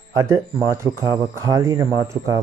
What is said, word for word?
අද මාතෘකාව කාලීන මාතෘකාව